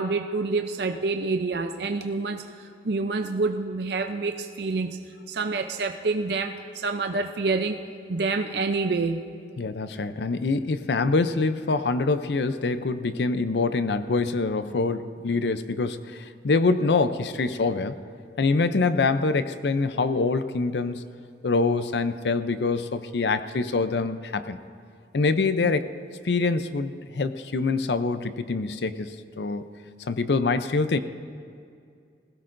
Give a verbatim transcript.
to live certain areas, and humans humans would have mixed feelings, some accepting them, some other fearing them anyway. Yeah, that's right. And i- if vampires lived for hundred of years, they could become important advisors of world leaders because they would know history so well. And imagine a vampire explaining how old kingdoms rose and fell because of he actually saw them happen. And maybe their experience would help humans avoid repeating mistakes. So some people might still think